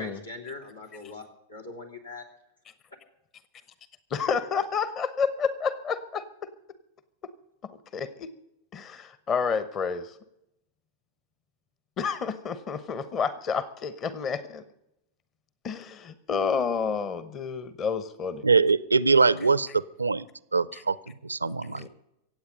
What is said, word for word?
transgender. I'm not gonna lie. The other one you had. Okay. All right, Praise. Watch out, kick him, man. Oh, dude, that was funny. It, it'd be like, what's the point of talking to someone like